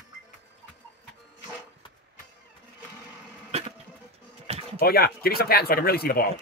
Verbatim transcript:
Oh yeah, give me some patent so I can really see the ball.